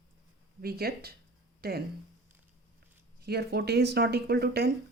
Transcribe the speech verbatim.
we get ten. Here fourteen is not equal to ten.